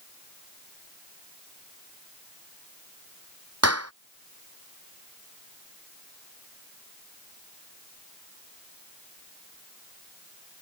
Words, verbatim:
(no speech)